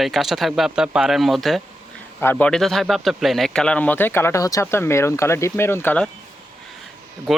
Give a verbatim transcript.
এই কাজটা থাকবে আপনার পাড়ের মধ্যে, আর বডিতে থাকবে আপনার প্লেন এক কালারের মধ্যে। কালারটা হচ্ছে আপনার maroon colour, deep maroon colour.